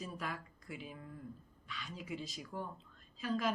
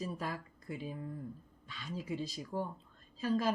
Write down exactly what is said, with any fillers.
진닭 그림 많이 그리시고 현관